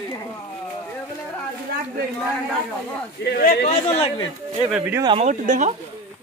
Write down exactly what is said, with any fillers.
লাগবে।